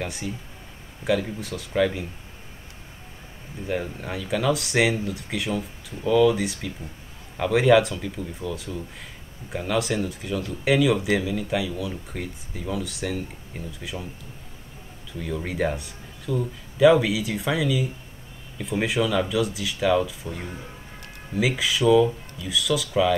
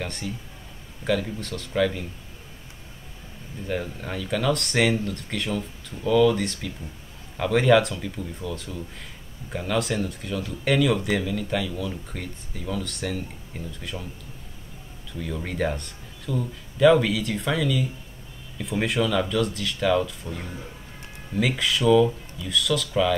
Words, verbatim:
You can see, look at the people subscribing. And you can now send notification to all these people. I've already had some people before, so you can now send notification to any of them anytime you want to create, you want to send a notification to your readers. So that will be it. If you find any information I've just dished out for you, make sure you subscribe.